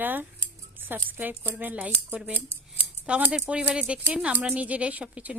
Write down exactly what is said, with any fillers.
Subscribe করবেন, like করবেন। তো আমাদের পরিবারে দেখলেন আমরা নিজেরাই সব কিছু